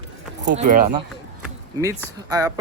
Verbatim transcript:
खूप वेळा ना मीच आपण